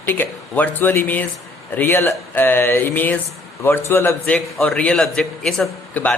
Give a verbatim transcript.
ठीक है। Virtual image, real image, virtual object और रियल ऑब्जेक्ट, ये सब के बारे